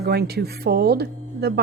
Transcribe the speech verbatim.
We're going to fold the